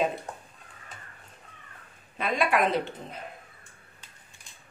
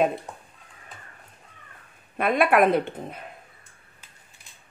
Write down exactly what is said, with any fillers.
அது நல்லா கலந்து விட்டுக்குங்க.